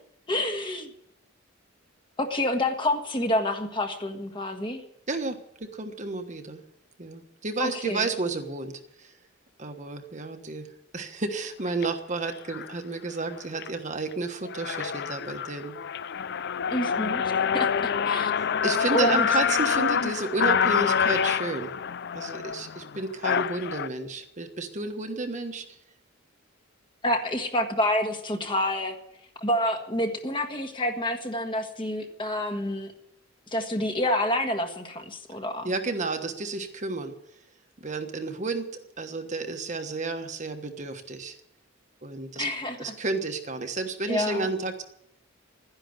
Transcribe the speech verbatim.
Okay, und dann kommt sie wieder nach 'n paar Stunden quasi? Ja, ja, die kommt immer wieder, ja. Die weiß die Okay. weiß, wo sie wohnt. Aber ja, die mein Nachbar hat ge hat mir gesagt, die hat ihre eigene Futterschüssel da bei denen. Mhm. Ich finde an Und Katzen finde diese Unabhängigkeit schön. Also, ich ich bin kein Hundemensch. Bi bist du 'n Hundemensch? Äh, ich mag beides total. Aber mit Unabhängigkeit meinst du dann, dass die ähm, dass du die eher alleine lassen kannst, oder? Ja, genau, dass die sich kümmern. Während 'n Hund also, der ist ja sehr, sehr bedürftig und das das könnte ich gar nicht. Selbst wenn ich den Ja. ganzen Tag